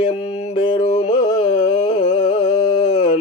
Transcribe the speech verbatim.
எம்பெருமான்